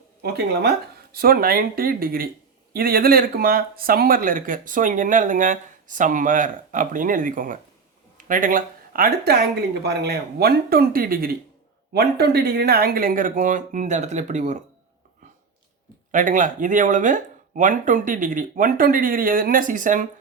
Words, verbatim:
ஓகேங்களாம்மா? So ninety degree இது எதில் இருக்குமா? சம்மரில் இருக்குது. ஸோ இங்கே என்ன எழுதுங்க? சம்மர் அப்படின்னு எழுதிக்கோங்க. ரைட்டுங்களா? அடுத்த ஆங்கிள் இங்கே பாருங்களேன், one twenty degree. One twenty டிகிரினா angle எங்கே இருக்கும்? இந்த இடத்துல இப்படி வரும். ரைட்டுங்களா? இது எவ்வளவு? One twenty degree. One twenty degree என்ன சீசன்?